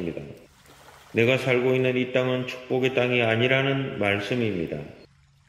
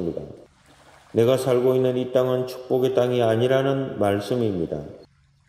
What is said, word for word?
입니다. 내가 살고 있는 이 땅은 축복의 땅이 아니라는 말씀입니다.